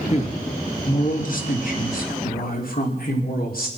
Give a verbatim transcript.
Moral distinctions derive from a moral state.